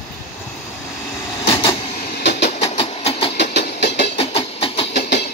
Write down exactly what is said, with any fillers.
(no speech)